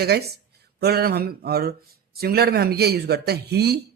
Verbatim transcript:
guys, plural में हम और सिंगुलर में हम ये यूज करते हैं ही,